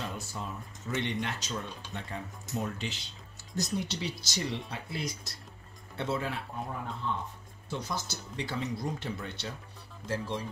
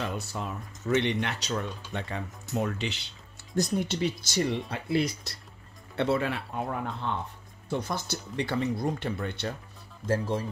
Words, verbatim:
smells are really natural, like a small dish. This need to be chill at least about an hour and a half. So first becoming room temperature, then going